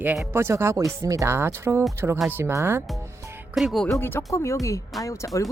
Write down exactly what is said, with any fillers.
예뻐져 가고 있습니다. 초록초록하지만. 그리고 여기 조금 여기 아유 얼굴